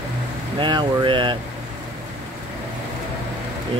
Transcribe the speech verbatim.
Now we're at